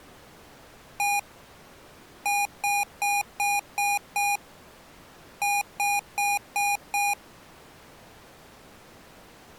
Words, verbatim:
(no speech)